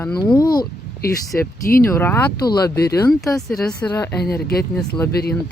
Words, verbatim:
Nu, iš septynių ratų labirintas ir jis yra energetinis labirintas.